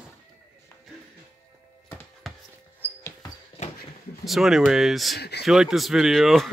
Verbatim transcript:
So anyways, if you like this video,